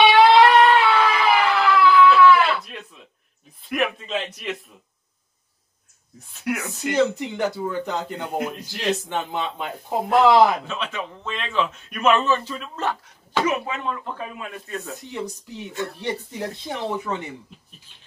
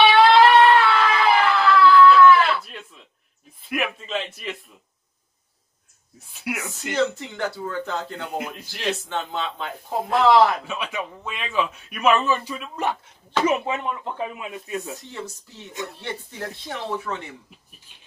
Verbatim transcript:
The same thing like Jason. The same thing. Same thing that we were talking about. Jason and Mark Mike. Come on. No matter where you go. You might run through the block. Jump when man look back at him on the face. Same speed, but yet still I can't outrun him.